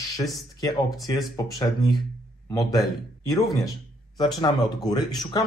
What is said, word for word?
wszystkie opcje z poprzednich modeli. I również zaczynamy od góry i szukamy